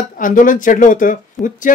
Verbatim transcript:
आंदोलन छेडलं होतं. उच्च